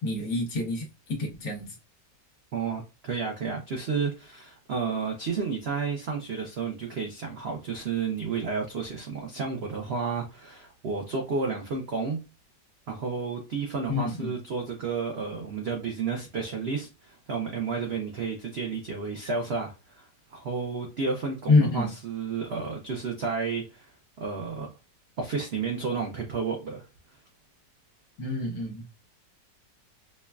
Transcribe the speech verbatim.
你的意见一一点这样子。哦，可以啊，可以啊，就是，呃，其实你在上学的时候，你就可以想好，就是你未来要做些什么。像我的话，我做过两份工，然后第一份的话嗯嗯是做这个，呃，我们叫 business specialist，在我们 M Y 这边，你可以直接理解为 sales 啊。然后第二份工的话嗯嗯是，呃，就是在呃 office 里面做那种 paperwork 的。嗯嗯，